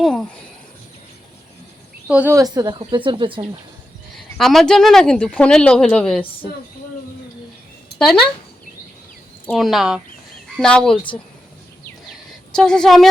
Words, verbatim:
তোজো এসছে দেখো পেছন পেছন, আমার জন্য না কিন্তু ফোনের লোভে লোভে এসছে, তাই না? ও না না বলছে, চ চ আমি